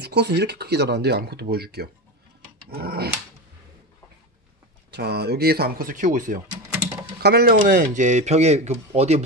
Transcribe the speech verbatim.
수컷은 이렇게 크게 자라는데요. 암컷도 보여줄게요. 자, 여기에서 암컷을 키우고 있어요. 카멜레온은 이제 벽에 그 어디에